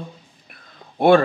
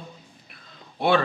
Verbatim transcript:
और